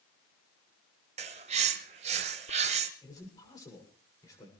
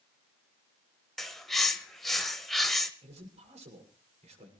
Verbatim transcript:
It is impossible, he exclaimed.